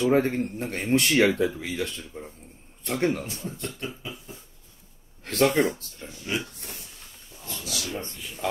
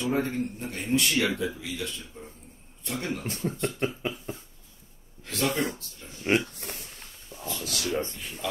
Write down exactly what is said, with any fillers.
将来的になんか エムシー やりたいとか言い出してるから、もうふざけんなっつってふざけろっつってね。ああ、しがつき。